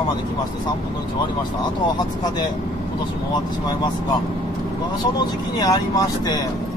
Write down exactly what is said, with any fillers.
まで来ましてさんぶんのいち終わりました。あとはつかで今年も終わってしまいますが、その時期にありまして